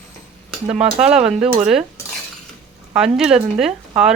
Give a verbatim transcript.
இந்த மசாலா வந்து ஒரு அஞ்சுலேருந்து ஆறு